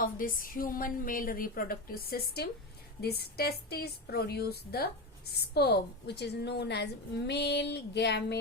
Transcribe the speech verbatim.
of this human male reproductive system. This testes produce the sperm, which is known as male gamete.